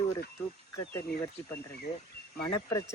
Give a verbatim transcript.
ஒரு தூக்கத்தை நிவர்த்தி பண்ணுறது, மனப்பிரச்சனை